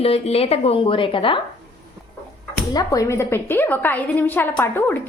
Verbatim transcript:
లేత గోంగూరే కదా, ఇలా పొయ్యి మీద పెట్టి ఒక ఐదు నిమిషాల పాటు ఉడికి